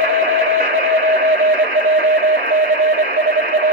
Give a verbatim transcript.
(no speech)